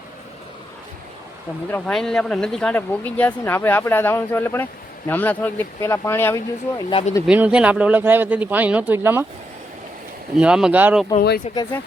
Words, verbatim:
તો મિત્રો ફાઇનલી આપણે નદી કાંઠે પહોંચી ગયા છીએ ને આપણે આપણે આ જવાનું છે એટલે પણ ને હમણાં થોડીક પહેલાં પાણી આવી ગયું છે એટલે આ બધું ભીનું છે ને આપણે ઓળખ આવ્યા તેથી પાણી નહોતું એટલામાં આમાં ગારો પણ હોઈ શકે છે